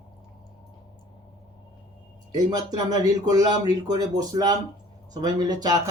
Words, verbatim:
এইমাত্র আমরা রিল করলাম, রিল করে বসলাম সবাই মিলে চা